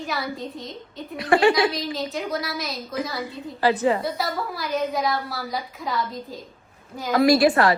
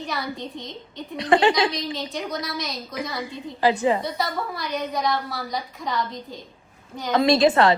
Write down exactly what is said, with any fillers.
जानती थी इतनी भी ना मेरी नेचर को ना मैं इनको जानती थी। अच्छा। तो तब हमारे जरा मामला खराब ही थे अम्मी के साथ।